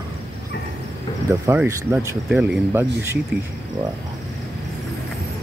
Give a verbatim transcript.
The Faris Lodge Hotel in Baguio City. Wow.